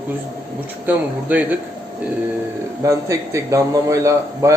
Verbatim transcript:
dokuz buçukta mı buradaydık. Ee, ben tek tek damlamayla bayağı